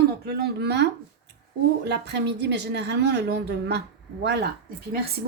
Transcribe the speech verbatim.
Donc le lendemain ou l'après-midi, mais généralement le lendemain. Voilà. Et puis merci beaucoup.